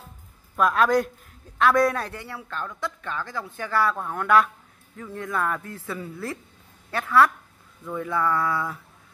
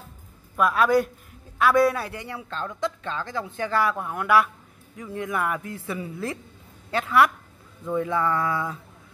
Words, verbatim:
và a bê. a bê này thì anh em cảo được tất cả cái dòng xe ga của hãng Honda, ví dụ như là Vision, Lead, ét hát, rồi là